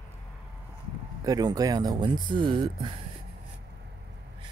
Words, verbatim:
各种各样的文字。